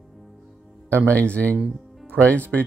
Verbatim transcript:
amazing. Praise be